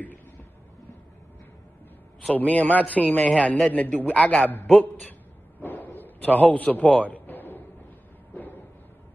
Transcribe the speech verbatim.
So me and my team ain't had nothing to do. I got booked to host a party.